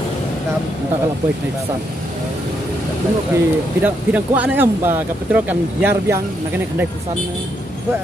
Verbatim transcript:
Takkan apa itu pesan. Di tidak tidak kuat ni am, kapitro kan biar biang nak kena kendai pesan.